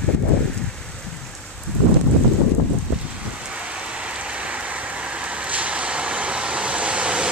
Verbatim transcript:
(no speech)